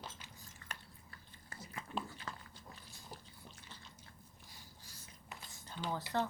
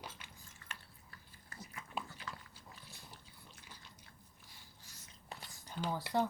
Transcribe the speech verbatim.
다 먹었어?